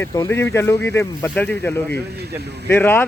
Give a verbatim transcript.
ਧੁੰਦ 'ਚ ਵੀ ਚੱਲੂਗੀ ਤੇ ਬੱਦਲ 'ਚ ਵੀ ਚੱਲੂਗੀ ਤੇ ਰਾਤ